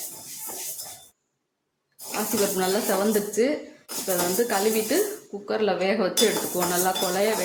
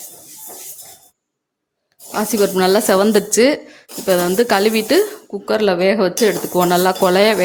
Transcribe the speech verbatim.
பாசிப்பருப்பு நல்லா செவந்துடுச்சு. இப்போ அதை வந்து கழுவிட்டு குக்கரில் வேக வச்சு எடுத்துக்குவோம். நல்லா கொலைய